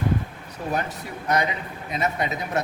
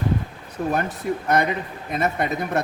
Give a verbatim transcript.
So once you added enough hydrogen